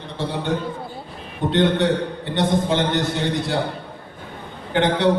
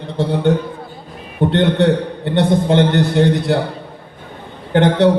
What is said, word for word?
നടക്കുന്നുണ്ട്. കുട്ടികൾക്ക് N S S volunteers ശേഖരിച്ച കിടക്ക